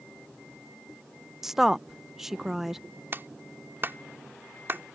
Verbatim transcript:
"Stop!" she cried.